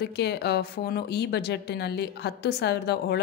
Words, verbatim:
ಅದಕ್ಕೆ ಫೋನು ಈ ಬಜೆಟ್ಟಿನಲ್ಲಿ ಹತ್ತು ಸಾವಿರದ ಒಳ